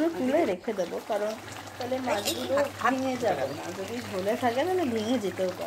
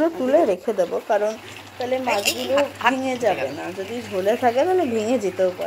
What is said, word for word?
তুলে রেখে দেবো, কারণ তাহলে মাছগুলো ভেঙে যাবে না, যদি ঝোলে থাকে তাহলে ভেঙে যেতেও পারে।